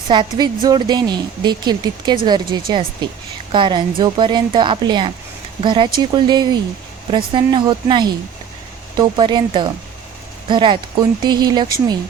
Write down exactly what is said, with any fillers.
सात्विक जोड देणे देखील तितकेच गरजेचे असते, कारण जोपर्यंत आपल्या घराची कुलदेवी प्रसन्न होत नाही तोपर्यंत घरात कोणतीही लक्ष्मी